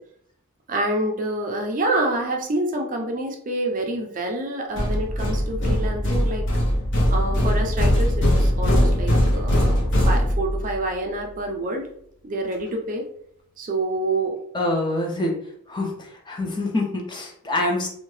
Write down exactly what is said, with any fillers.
And uh, uh, yeah, I have seen some companies pay very well uh, when it comes to freelancing. Like uh, for us writers, it is almost like uh, five, four to five I N R per word. They are ready to pay. So uh, I am